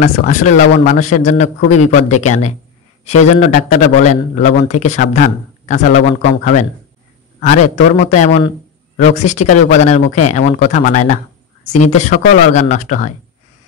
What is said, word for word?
আসলে লবণ মানুষের জন্য খুবই বিপদ ডেকে আনে। সেই জন্য ডাক্তাররা বলেন লবণ থেকে সাবধান, কাঁচা লবণ কম খাবেন। আরে তোর মতো এমন রোগ সৃষ্টিকারী উপাদানের মুখে এমন কথা মানায় না। চিনিতে সকল অর্গান নষ্ট হয়।